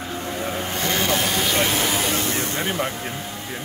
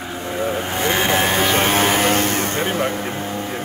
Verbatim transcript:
Äh, Bremer Hochzeit, die Bremer